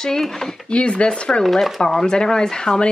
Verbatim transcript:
She used this for lip balms. I didn't realize how many